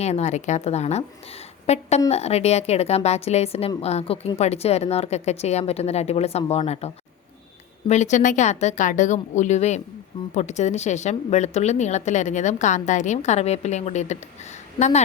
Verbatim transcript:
ഒന്നും അരയ്ക്കാത്തതാണ്. പെട്ടെന്ന് റെഡിയാക്കി എടുക്കാം. ബാച്ചിലേഴ്സിനും കുക്കിംഗ് പഠിച്ചു വരുന്നവർക്കൊക്കെ ചെയ്യാൻ പറ്റുന്നൊരു അടിപൊളി സംഭവമാണ് കേട്ടോ. വെളിച്ചെണ്ണയ്ക്കകത്ത് കടുകും ഉലുവയും പൊട്ടിച്ചതിന് ശേഷം വെളുത്തുള്ളി നീളത്തിലരിഞ്ഞതും കാന്താരിയും കറിവേപ്പിലയും കൂടി ഇട്ടിട്ട് നന്നായി